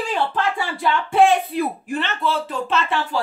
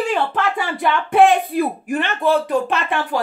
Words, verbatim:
your part-time job pays you, you not go to part-time for